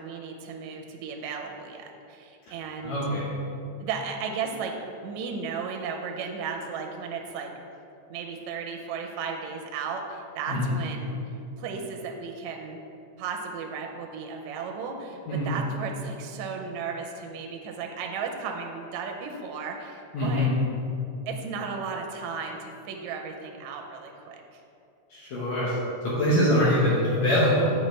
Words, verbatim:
we need to move to be available yet. And that I I guess, like, me knowing that we're getting down to, like, when it's, like, maybe thirty, forty-five days out, that's Mhm. when places that we can possibly rent will be available, but Mhm. that's where it's, like, so nervous to me because, like, I know it's coming, we've done it before, but Mhm. it's not a lot of time to figure everything out really quick. Sure. S so places aren't even available.